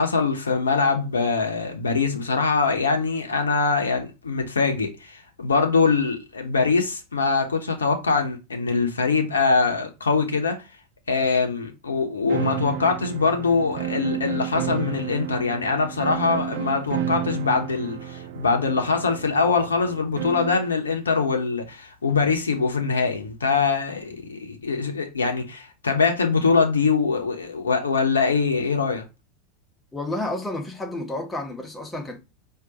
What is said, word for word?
حصل في ملعب آه، باريس بصراحة، يعني أنا يعني متفاجئ. برضو ال- باريس ما كنتش أتوقع إن إن الفريق يبقى قوي كده. آم، و- وما توقعتش برضو ال- اللي حصل من الإنتر. يعني أنا بصراحة ما توقعتش بعد ال... بعد اللي حصل في الأول خالص بالبطولة ده إن الإنتر وال... وباريس يبقوا في النهائي. أنت يعني تابعت البطولة دي و... و... ولا إيه إيه رأيك؟ والله اصلا ما فيش حد متوقع ان باريس اصلا كانت